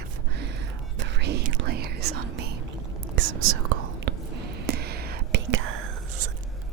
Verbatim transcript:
three layers on me because I'm so cold. Because